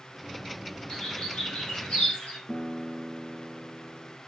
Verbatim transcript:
(no speech)